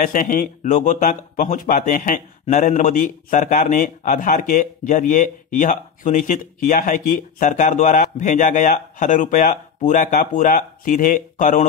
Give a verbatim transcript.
ऐसे ही लोगों तक पहुंच पाते हैं। नरेंद्र मोदी सरकार ने आधार के जरिए यह सुनिश्चित किया है कि सरकार द्वारा भेजा गया हर रुपया पूरा का पूरा सीधे करोड़ों